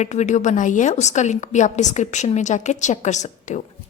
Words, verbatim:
Video बनाई है, उसका लिंक भी आप डिस्क्रिप्शन में जाके चेक कर सकते हो।